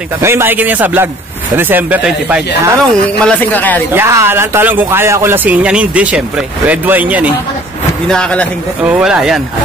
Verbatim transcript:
Ngayon makikita niya sa vlog. Sa December twenty-five. Uh, yeah. Anong, malasing ka kaya dito? Yeah, lang talong kung kaya ako lasing yan. Hindi, syempre. Red wine yan eh. Hindi nakakalasing ka? Oo, wala yan.